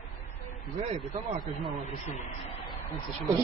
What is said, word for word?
זה, בטח מה, כז'מה, אגרסיבית.